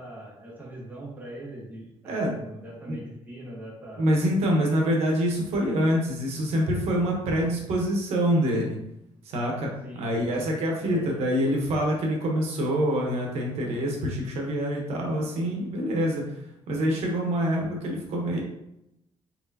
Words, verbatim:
essa visão para ele de, É, tipo, dessa medicina, dessa. mas então, mas na verdade isso foi antes, isso sempre foi uma predisposição dele, saca? Sim, Aí essa que é a fita, daí ele fala que ele começou, né, a ter interesse por Chico Xavier e tal, assim, beleza. Mas aí chegou uma época que ele ficou meio